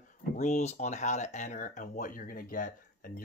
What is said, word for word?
rules on how to enter and what you're going to get, and